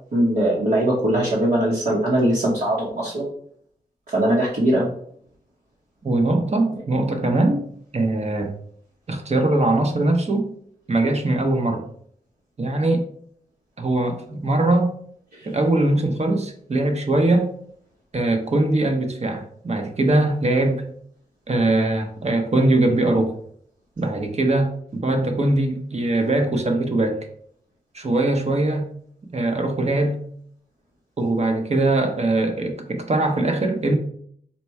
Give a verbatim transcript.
من من لعيبه كلها شباب، انا لسه انا اللي لسه مساعدهم اصلا، فده نجاح كبير قوي. ونقطة نقطة كمان، آه اختياره للعناصر نفسه ما جاش من أول مرة. يعني هو مرة في أول الموسم خالص لعب شوية آه كوندي قلب دفاع، بعد كده لعب آه آه كوندي وجنبيه أروخو، بعد كده بعد كوندي ي- باك وثبته باك، شوية شوية آه أروخو لعب، وبعد كده آه اقتنع في الآخر